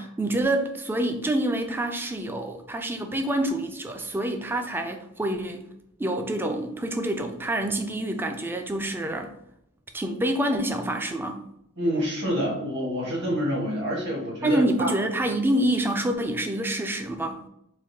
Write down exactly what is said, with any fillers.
你觉得，所以正因为他是有，他是一个悲观主义者，所以他才会有这种推出这种他人即地狱，感觉就是挺悲观的想法，是吗？嗯，是的，我我是这么认为的，而且我觉但是得他。你不觉得他一定意义上说的也是一个事实吗？